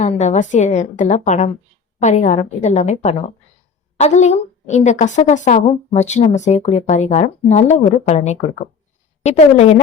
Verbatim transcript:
அந்த வசிய இதெல்லாம் பணம் பரிகாரம் இதெல்லாமே பண்ணுவோம். அதுலேயும் இந்த கசகசாவும் வச்சு நம்ம செய்யக்கூடிய பரிகாரம் நல்ல ஒரு பலனை கொடுக்கும். இப்போ இதில் என்ன